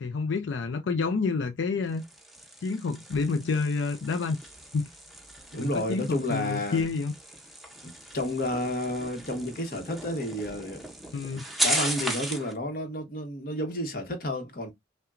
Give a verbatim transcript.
Thì hông biết là nó có giống như là cái, a, chiến thuật để mà chơi, ơ, đá banh? Đúng Có rồi, chiến nói thuật chung gì là chia gì hông? trong, ơ, trong những cái sở thích á thì, ờ, Ừm. đá banh thì nói chung là nó nó nó nó nó giống như sở thích hơn, còn